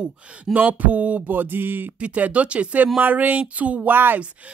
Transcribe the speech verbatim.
no pull body. Peter Edochie say marrying two wives